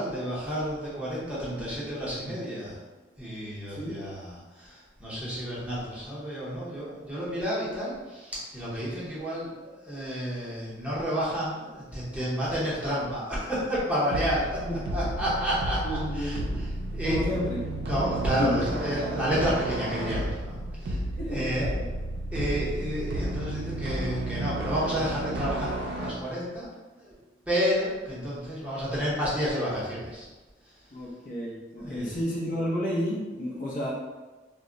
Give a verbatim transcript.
De bajar de cuarenta a treinta y siete horas y media. Y yo decía, no sé si Bernardo sabe o no, yo, yo lo miraba y tal, y lo que dicen que igual eh, no rebaja, te, te va a tener trampa, para variar. y, como, claro, eh, la letra pequeña que tiene. Eh, eh, y entonces dicen que, que no, pero vamos a dejar de trabajar las cuarenta, pero que entonces vamos a tener más días de vacaciones. Ok, okay. Sí, sí, digo algo leí, o sea,